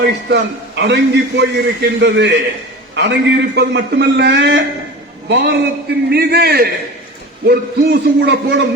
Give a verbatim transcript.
பாகிஸ்தான் அடங்கி போயிருக்கின்றது. அடங்கி இருப்பது மட்டுமல்ல, பாரதத்தின் மீது ஒரு தூசு கூட போட